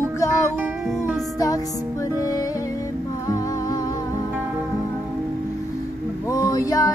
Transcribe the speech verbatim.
ga uzdah sprema. Moja